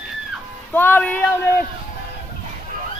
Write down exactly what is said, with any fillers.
သွားပြီအောင်လေ